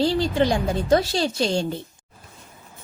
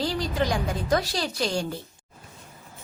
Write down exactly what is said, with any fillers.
మీ మిత్రులందరితో share చేయండి.